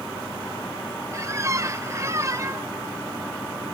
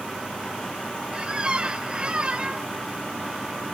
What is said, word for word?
(no speech)